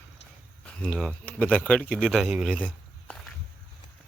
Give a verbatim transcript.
જો બધા ખડકી દીધા એવી રીતે